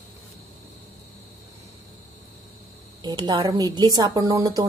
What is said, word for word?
எல்லாரும் இட்லி சாப்பிடணும்னு தோணுது.